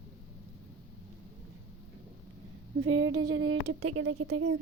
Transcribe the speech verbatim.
ভিডিওটি যদি ইউটিউব থেকে দেখে থাকেন